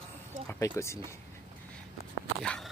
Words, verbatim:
Papa ikut sini. Ya.